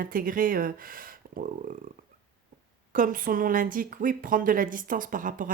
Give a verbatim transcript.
intégrer, euh, comme son nom l'indique, oui, prendre de la distance par rapport à